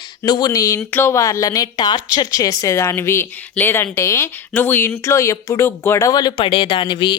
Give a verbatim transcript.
నువ్వు నీ ఇంట్లో వాళ్ళనే టార్చర్ చేసేదానివి, లేదంటే నువ్వు ఇంట్లో ఎప్పుడూ గొడవలు పడేదానివి,